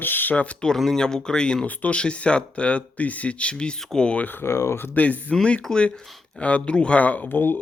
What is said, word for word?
перше вторгнення в Україну сто шістдесят тисяч військових десь зникли. Друга